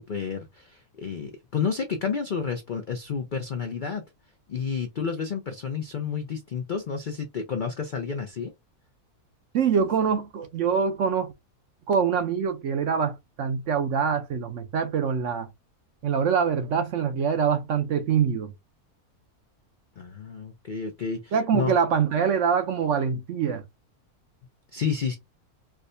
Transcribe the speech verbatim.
súper, eh, pues no sé, que cambian su, respo- eh, su personalidad y tú los ves en persona y son muy distintos. No sé si te conozcas a alguien así. Sí, yo conozco, yo conozco a un amigo que él era bastante audaz en los mensajes, pero en la, en la hora de la verdad, en la realidad era bastante tímido. Ah, ok, ok. Ya como que No, la pantalla le daba como valentía. sí, sí,